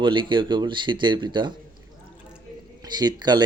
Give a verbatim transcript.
বলি, কেউ কেউ বলে শীতের পিঠা। শীতকালে